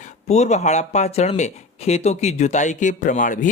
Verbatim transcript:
पूर्व हड़प्पा चरण में खेतों की जुताई के प्रमाण भी